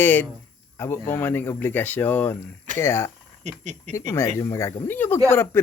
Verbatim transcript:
Abo pa maning obligasyon. Kaya, hindi pa medyo magagawin. Hindi nyo magparapir.